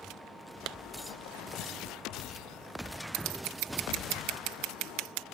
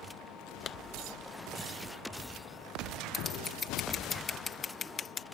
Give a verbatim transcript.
(no speech)